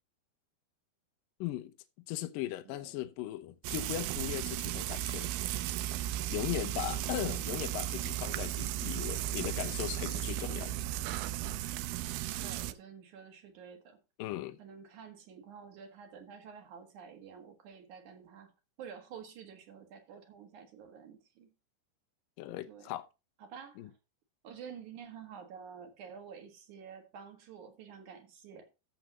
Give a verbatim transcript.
嗯，这是对的，但是不就不要忽略自己的感受的时候，永远把永远把自己放在第一位，你的感受才是最重要的。对，我觉得你说的是对的。嗯可能看情况，我觉得他等他稍微好起来一点，我可以再跟他或者后续的时候再沟通一下这个问题。呃，对，好，好吧，嗯我觉得你今天很好的给了我一些帮助，非常感谢。